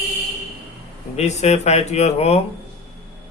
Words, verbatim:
Be safe at your home.